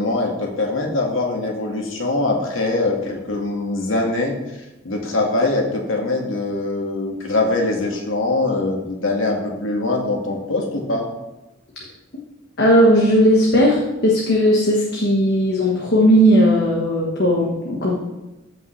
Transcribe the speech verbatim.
Elle te permet d'avoir une évolution après euh, quelques années de travail. Elle te permet de graver les échelons, euh, d'aller un peu plus loin dans ton poste ou pas? Alors, je l'espère, parce que c'est ce qu'ils ont promis euh, pour, quand